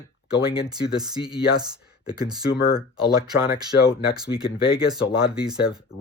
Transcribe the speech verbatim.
going into the C E S, the Consumer Electronics Show next week in Vegas. So a lot of these have